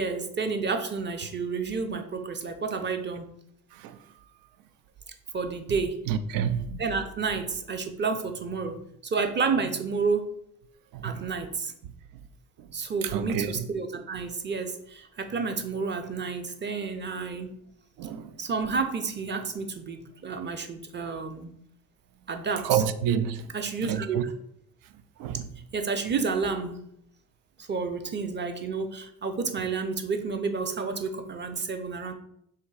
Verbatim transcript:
Yes, then in the afternoon I should review my progress, like what have I done for the day. Okay. Then at night I should plan for tomorrow. So I plan my tomorrow at night. So for me to Okay. stay organized, yes, I plan my tomorrow at night. Then I some habits he asked me to be um, I should um, adapt. Cultivate. I should use Okay. yes, I should use alarm for routines. Like you know, I'll put my alarm to wake me up. Maybe I'll say I want to wake up around seven, around